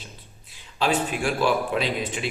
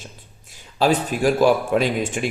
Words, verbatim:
अब इस फिगर को आप पढ़ेंगे, स्टडी